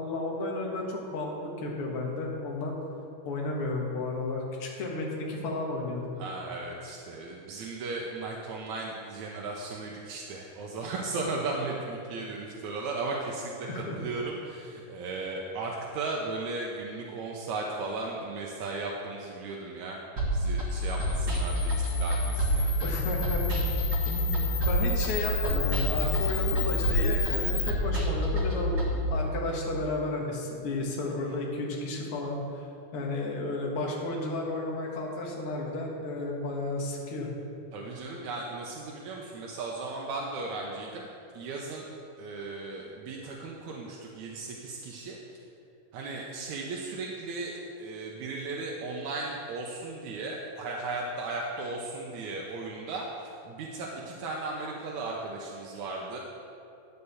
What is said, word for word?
Valla online oyundan çok bağımlılık yapıyor bende. Ondan oynamıyorum bu aralar. Küçükken Metin iki falan oynuyordum. Ha evet işte bizim de Night Online jenerasyonuydu işte. O zaman sonradan Metin ikiye dönüştü oralar ama kesinlikle katılıyorum. Ee, Ark'ta böyle günlük on saat falan mesai yaptığımızı biliyordum ya. Bizi şey yapmasınlar diye, istila etmesinler. Ben hiç şey yapmadım yani. Ark oynadım da işte ya kendim tek başıma oynadım ya da arkadaşla beraber hani bir serverda iki üç kişi falan. Yani öyle başka oyuncularla oynamaya kalkarsan harbiden e, bayağı sıkıyor. Tabii canım, yani nasıldı biliyor musun? Mesela o zaman ben de öğrenciydim. Yazın e, bir takım kurmuştuk yedi sekiz kişi. Hani şeyde sürekli e, birileri online olsun diye, hayatta ayakta olsun diye oyunda bir ta iki tane Amerikalı arkadaşımız vardı.